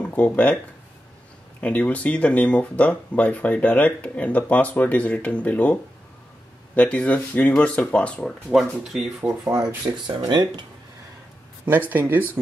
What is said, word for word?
go back and you will see the name of the Wi-Fi Direct and the password is written below. That is a universal password, one two three four five six seven eight. Next thing is